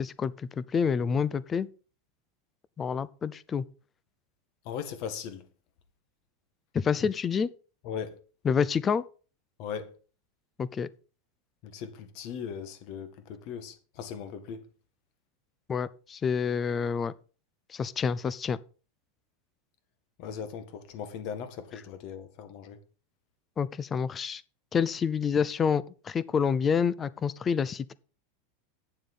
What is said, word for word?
C'est quoi le plus peuplé, mais le moins peuplé? Alors là, pas du tout. En vrai, c'est facile. C'est facile, tu dis? Ouais, Le Vatican? ouais. Ok. Vu que c'est le plus petit, euh, c'est le plus peuplé aussi. Enfin, c'est le moins peuplé. Ouais, c'est... euh, ouais. Ça se tient, ça se tient. Vas-y, à ton tour. Tu m'en fais une dernière parce qu'après, je dois aller euh, faire manger. Ok, ça marche. Quelle civilisation précolombienne a construit la cité?